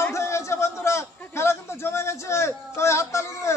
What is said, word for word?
হয়ে গেছে বন্ধুরা, খেলা কিন্তু জমে গেছে, সবাই হাততালি দিবে।